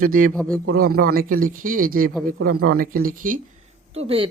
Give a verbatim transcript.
যদি এইভাবে করে আমরা অনেকে লিখি, এই যে এইভাবে করে আমরা অনেকে লিখি, তবে